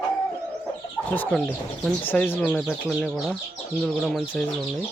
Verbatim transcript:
చూసుకోండి మంచి సైజులు ఉన్నాయి పెట్టలన్నీ కూడా, ఇందులో కూడా మంచి సైజులు ఉన్నాయి.